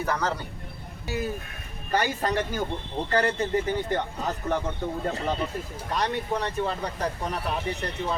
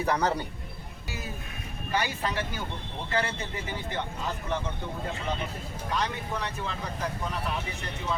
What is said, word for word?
जाणार नाही. काही सांगत नाही, होकार देते नुसते आज खुला करतो उद्या खुला करतो. काय मी कोणाची वाट बघतात, कोणाचा आदेशाची वाट